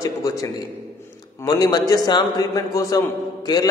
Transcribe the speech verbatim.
చెప్పుకొచ్చింది. మొన్న మధ్య శామ్ ట్రీట్మెంట్ కోసం కేరళ